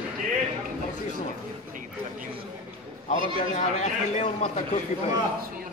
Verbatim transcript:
Ahora te van a ver el león mata cookie.